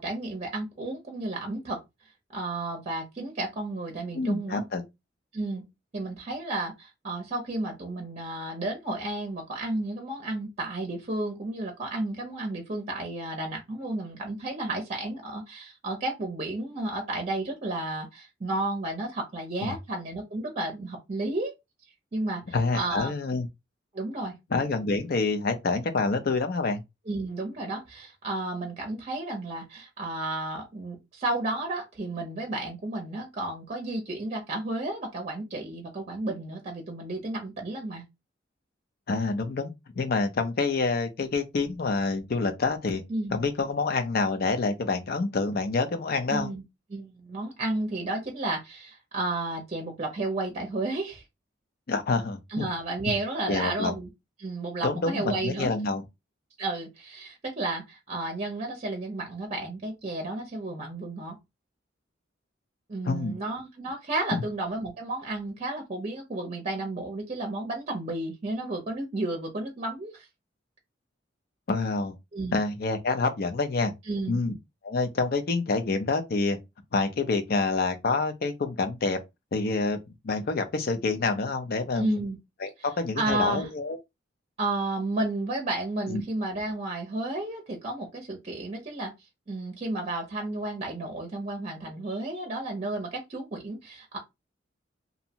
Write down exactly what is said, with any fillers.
Trải nghiệm về ăn uống cũng như là ẩm thực, ờ, và chính cả con người tại miền Ừm, Trung nữa. sao ta? Ừm, thì mình thấy là, ờ, sau khi mà tụi mình, ờ, đến Hội An và có ăn những cái món ăn tại địa phương, cũng như là có ăn các món ăn địa phương tại, à, Đà Nẵng luôn, thì mình cảm thấy là hải sản ở ở các vùng biển, ơ, ở tại đây rất là ngon và nói thật là giá Ồ. thành thì nó cũng rất là hợp lý. Nhưng mà, À, ờ ở, ơ đúng rồi. ở gần biển thì hải sản chắc là nó tươi lắm hả bạn? Ừm, đúng rồi đó. Ờ, mình cảm thấy rằng là, ờ, ừm, sau đó đó thì mình với bạn của mình á còn có di chuyển ra cả Huế và cả Quảng Trị và cả Quảng Bình nữa, tại vì tụi mình đi tới năm tỉnh lận mà. À, đúng, đúng. Nhưng mà trong cái, ơ, cái cái chuyến mà du lịch đó thì Ừm. không biết có cái món ăn nào để lại cho bạn cái ấn tượng, bạn nhớ cái món ăn đó hông? Ừm, ừm, món ăn thì đó chính là, ờ, chè bột lọc heo quay tại Huế. Ờ, bạn nghe rất là Chè lạ, bột đúng lọc. hông? Ừm, bột lọc Đúng, mà có đúng, heo mình quay mới nữa. nghe lần đầu. Ừ, tức là, ờ, nhân đó nó sẽ là nhân mặn á bạn, cái chè đó nó sẽ vừa mặn vừa ngọt. Ừm, Ừm. nó nó khá là tương đồng với một cái món ăn khá là phổ biến ở khu vực miền Tây Nam Bộ, đó chính là món bánh tằm bì, nên nó vừa có nước dừa, vừa có nước mắm. Wow! Ừm. À, nghe khá là hấp dẫn đó nha. Ừm. Ừm, bạn ơi, trong cái chuyến trải nghiệm đó thì ngoài cái việc, à, là có cái khung cảnh đẹp thì, ờ, bạn có gặp cái sự kiện nào nữa hông để mà Ừm. bạn có cái những cái thay đổi ở À. Huế? Ờ, mình với bạn mình Ừm. khi mà ra ngoài Huế á thì có một cái sự kiện đó chính là, ừm, khi mà vào tham quan Đại Nội, tham quan Hoàng thành Huế á, đó là nơi mà các chúa Nguyễn, ờ